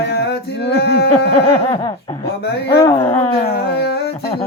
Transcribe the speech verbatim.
آيات الله ومن يكفر بآيات الله